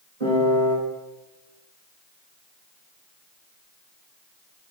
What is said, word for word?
(no speech)